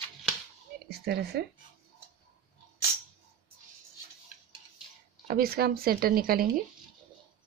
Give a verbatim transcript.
इस तरह से। अब इसका हम सेंटर निकालेंगे।